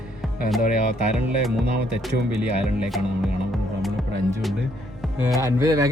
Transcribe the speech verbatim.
എന്താ പറയുക തായ്ലൻഡിലെ മൂന്നാമത്തെ ഏറ്റവും വലിയ ഐലൻഡിലേക്കാണ് നമ്മൾ കാണാൻ പോകുന്നത്. നമ്മളിപ്പോൾ അഞ്ചുകൊണ്ട് അൻപത്